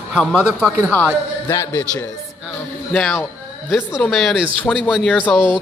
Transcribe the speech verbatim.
how motherfucking hot that bitch is. Uh-oh. Now, this little man is twenty-one years old.